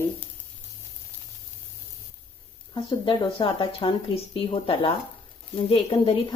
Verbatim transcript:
हा सुद्धा डोसा आता छान क्रिस्पी होत आला. म्हणजे एकंदरीत